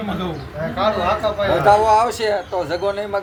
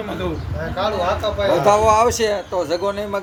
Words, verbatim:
બતાવો આવશે તો જગો નહીં